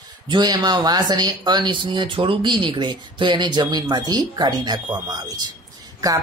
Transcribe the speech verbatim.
જો એમાં વાંસ અને અનિચ્છનીય છોડ ઉગી નીકળે તો એને જમીનમાંથી કાઢી નાખવામાં આવે છે.